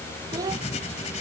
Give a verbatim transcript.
(no speech)